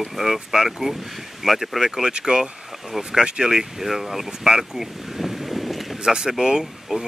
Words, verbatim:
v parku. Máte prvé kolečko v kašteli alebo v parku za sebou.